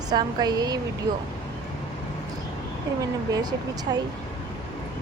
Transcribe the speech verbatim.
शाम का यही वीडियो। फिर मैंने बेडशीट बिछाई,